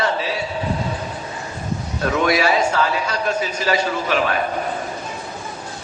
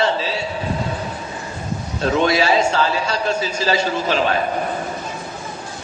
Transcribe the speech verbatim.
ने रोया सालिहा का सिलसिला शुरू फरमाया।